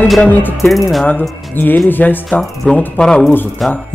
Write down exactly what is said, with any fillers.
Calibramento terminado e ele já está pronto para uso, tá?